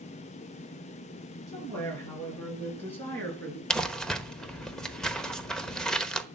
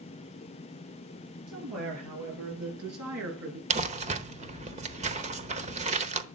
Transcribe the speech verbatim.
Somewhere, however, the desire for these